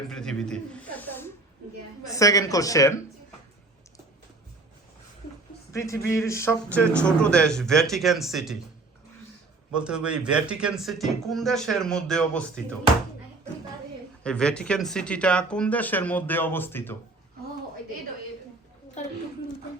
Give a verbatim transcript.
পৃথিবীতে। Second question, পৃথিবীর সবচেয়ে ছোট দেশ ভ্যাটিকান সিটি, বলতে হবে এই ভ্যাটিকান সিটি কোন দেশের মধ্যে অবস্থিত? এই ভ্যাটিকান সিটিটা কোন দেশের মধ্যে অবস্থিত?